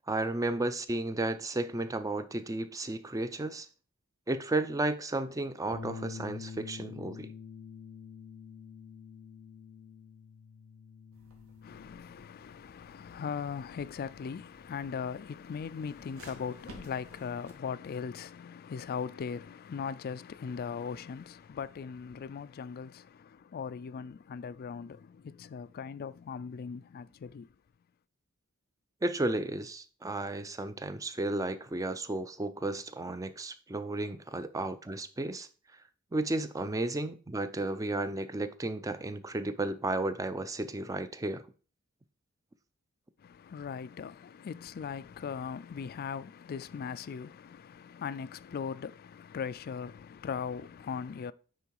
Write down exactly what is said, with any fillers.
I remember seeing that segment about the deep sea creatures. It felt like something out of a science fiction movie. Uh, exactly, and uh, it made me think about like uh, what else is out there, not just in the oceans, but in remote jungles or even underground. It's uh, kind of humbling, actually. It really is. I sometimes feel like we are so focused on exploring uh, outer space, which is amazing, but uh, we are neglecting the incredible biodiversity right here. Right, uh, it's like uh, we have this massive unexplored treasure trove on Earth,